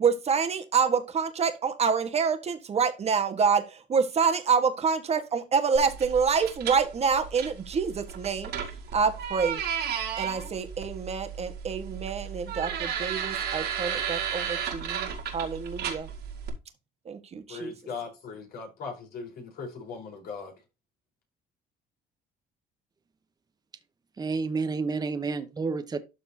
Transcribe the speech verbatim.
We're signing our contract on our inheritance right now, God. We're signing our contracts on everlasting life right now. In Jesus' name, I pray. And I say amen and amen. And Doctor Davis, I turn it back over to you. Hallelujah. Thank you, Jesus. Praise God, praise God. Prophet Davis, can you pray for the woman of God? Amen, amen, amen. Glory to